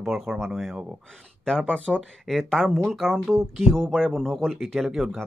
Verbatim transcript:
বৰ্ষৰ মানুহে হ'ব। তাৰ পাছত তাৰ মূল কাৰণটো কি হ'ব পাৰে বন্ধুসকল এতিয়ালৈকে উদ্ঘাটন